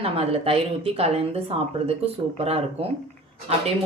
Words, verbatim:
நம்ம அதில் தயிர் ஊற்றி கலந்து சாப்பிட்றதுக்கு சூப்பராக இருக்கும். அப்படியே